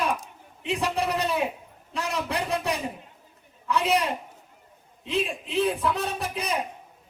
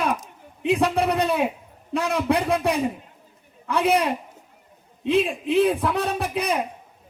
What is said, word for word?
ಈ ಸಂದರ್ಭದಲ್ಲಿ ನಾನು ಬೇಡ್ಕೊಂತ ಇದ್ದೀನಿ. ಹಾಗೆ ಈ ಈ ಸಮಾರಂಭಕ್ಕೆ